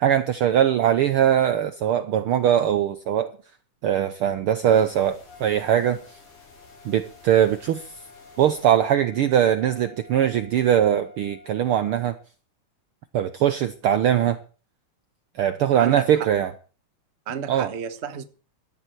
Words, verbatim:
حاجة أنت شغال عليها، سواء برمجة أو سواء آه، في هندسة، سواء في أي حاجة. بت بتشوف بوست على حاجة جديدة نزلت، تكنولوجيا جديدة بيتكلموا عنها، فبتخش تتعلمها. آه، بتاخد عنها عندك فكرة حق، يعني. عندك حق، اه. هي سلاح